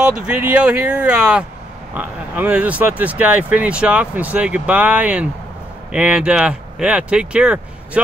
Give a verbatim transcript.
The video here, uh, I'm gonna just let this guy finish off and say goodbye, and and uh, yeah, take care.